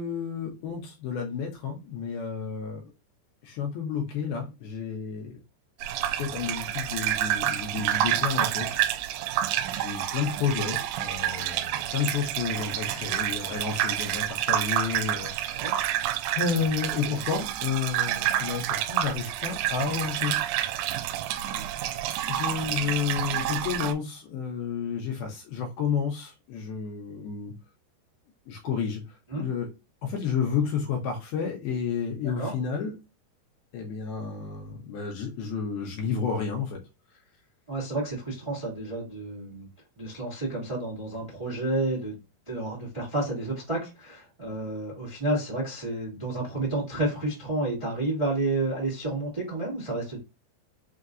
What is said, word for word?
Heu, honte de l'admettre, hein, mais heu, je suis un peu bloqué là. J'ai peut-être comme d'habitude des des des des plans dans la tête, des plein de projets, heu, plein de choses que j'aimerais créer, heu, par exemple que j'aimerais partager, heu heu et pourtant, heu, bah, pourtant j'arrive pas à avancer. Je je je commence, heu, j'efface, je recommence, je, mmh, je corrige. Mmh. Je en fait, je veux que ce soit parfait et et au D'accord. final, et bien, bah, je je je livre rien en fait. Ouais, c'est vrai que c'est frustrant ça déjà de, mmh, de se lancer comme ça dans dans un projet, de d'avoir de faire face à des obstacles. Heu, au final, c'est vrai que c'est dans un premier temps très frustrant et tu arrives à les, à les surmonter quand même ou ça reste